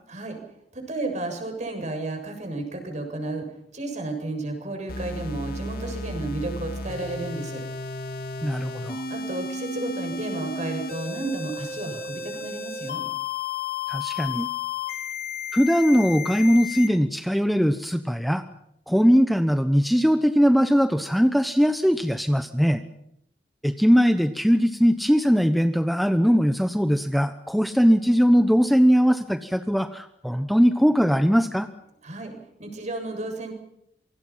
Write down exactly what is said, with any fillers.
はい。例えば商店街やカフェの一角で行う小さな展示や交流会でも地元資源の魅力を伝えられるんです。なるほど。あと季節ごとにテーマを変えると何度も足を運びたくなりますよ。確かに。普段のお買い物ついでに近寄れるスーパーや公民館など日常的な場所だと参加しやすい気がしますね。駅前で休日に小さなイベントがあるのも良さそうですが、こうした日常の動線に合わせた企画は本当に効果がありますか？はい。日常の動線